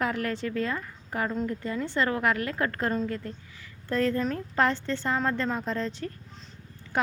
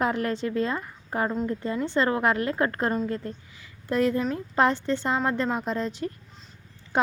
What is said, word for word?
कारल्याचे बिया काढून घेते आणि सर्व कारले कट करून घेते. तर इथे मी पाच ते सहा मध्यम आकाराची